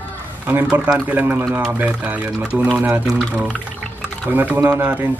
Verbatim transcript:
Ang importante lang naman mga kabeta, yun, matunaw natin ito. Pag natunaw natin